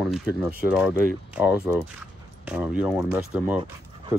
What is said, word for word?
want to be picking up shit all day also. Um, you don't want to mess them up.